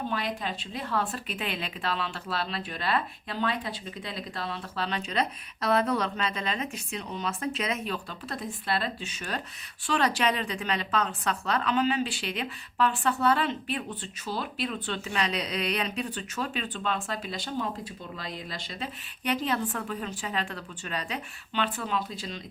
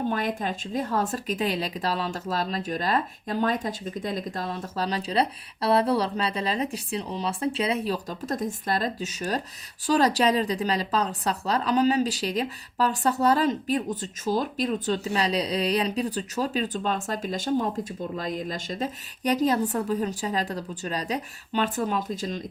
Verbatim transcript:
Maye tərkibli hazır qida ilə qidalandıqlarına görə, yəni maye tərkibli qida ilə qidalandıqlarına görə əlavə olaraq mədələrində dişçiyin olmasına gərək yoxdur. Bu da hisslərə düşür. Sonra gəlir də deməli bağırsaqlar. Amma mən bir şey deyim, bağırsaqların bir ucu kör, bir ucu deməli, e, yəni bir ucu kör, bir ucu bağırsaq birləşən Malpighi boruları yerləşirdi. Yəqin yadınızda bu hörümçəklərdə də bu cürədir. Martel Malpighi'nin